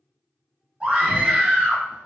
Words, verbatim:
(no speech)